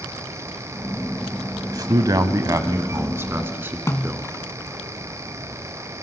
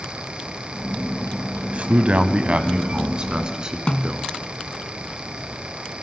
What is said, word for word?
Flew down the avenue home, sad to see her go.